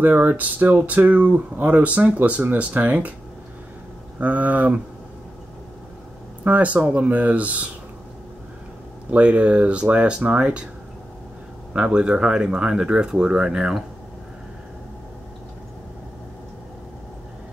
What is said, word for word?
There are still two auto sinkless in this tank. Um, I saw them as late as last night. I believe they're hiding behind the driftwood right now.